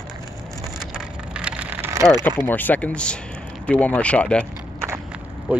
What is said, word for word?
All right, a couple more seconds. Do one more shot, Dad. Well,